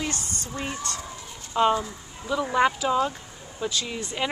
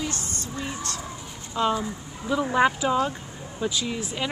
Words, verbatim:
Really sweet um, little lap dog, but she's